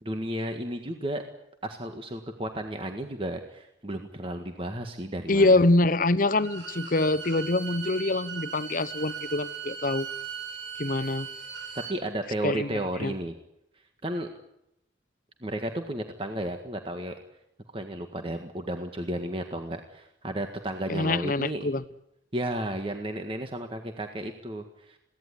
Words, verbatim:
Dunia ini juga, asal-usul kekuatannya Anya juga belum terlalu dibahas sih dari Iya mana. bener, Anya kan juga tiba-tiba muncul dia langsung di panti asuhan gitu kan, nggak tahu gimana Tapi ada teori-teori eksperimennya. nih, kan mereka tuh punya tetangga ya, aku nggak tahu ya, aku kayaknya lupa deh udah muncul di anime atau enggak. Ada tetangganya Loid Nenek-nenek nih, gitu kan. ya yang nenek-nenek sama kakek-kakek itu.